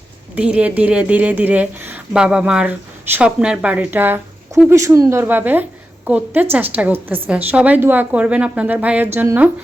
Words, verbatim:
ধীরে ধীরে ধীরে ধীরে বাবা মার স্বপ্নের বাড়িটা খুবই সুন্দরভাবে করতে চেষ্টা করতেছে। সবাই দোয়া করবেন আপনাদের ভাইয়ের জন্য।